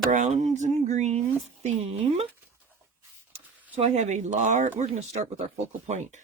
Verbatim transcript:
browns and greens theme. So I have a large, we're going to start with our focal point.